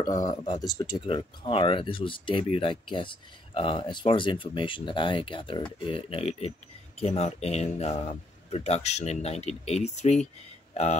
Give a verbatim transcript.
uh, about this particular car. This was debuted, I guess, uh, as far as the information that I gathered, it, you know, it, it came out in uh, production in nineteen eighty-three. Uh,